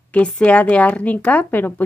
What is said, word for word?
que sea de árnica, pero pues